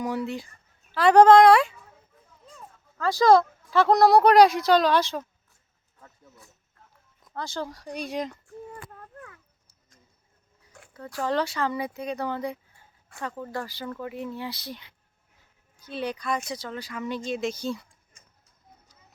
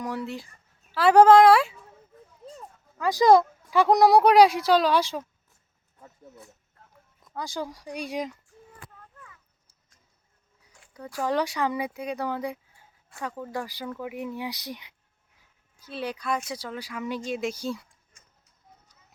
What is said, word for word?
মন্দির। আয় বাবা আয়, আসো ঠাকুর নম করে আসি, চলো আসো আসো। এই যে তো চলো সামনের থেকে তোমাদের ঠাকুর দর্শন করিয়ে নিয়ে আসি। কি লেখা আছে চলো সামনে গিয়ে দেখি।